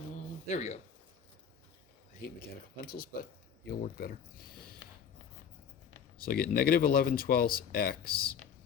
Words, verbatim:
There we go. I hate mechanical pencils, but you'll work better. So I get negative eleven twelfths x